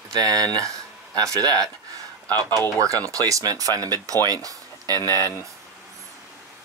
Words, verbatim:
then after that, I, I will work on the placement, find the midpoint, and then